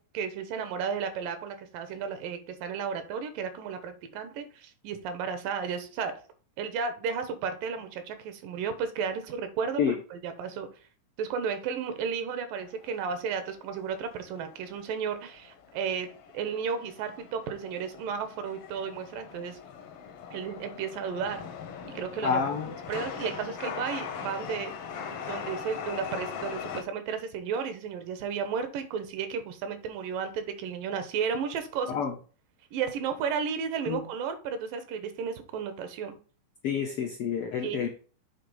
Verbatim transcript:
que él se enamora de la pelada con la que estaba haciendo, la- eh, que está en el laboratorio, que era como la practicante, y está embarazada. Ya, o sea, él ya deja su parte de la muchacha que se murió, pues quedar en su recuerdo, pero Sí, pues ya pasó. Entonces cuando ven que el, mu- el hijo le aparece que en la base de datos como si fuera otra persona, que es un señor, eh, el niño guisarco y todo, pero el señor es un afro y todo, y muestra, entonces él empieza a dudar y creo que lo llaman a ah, las pruebas y el caso es que él va y va donde, donde, ese, donde aparece, donde supuestamente era ese señor y ese señor ya se había muerto y consigue que justamente murió antes de que el niño naciera, muchas cosas. wow. Y así no fuera el iris del mismo color, pero tú sabes que el iris tiene su connotación. Sí, sí, sí. El, Y el,